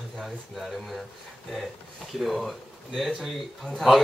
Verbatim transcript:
하겠습니다. 그러면 네, 어, 네 저희 방탄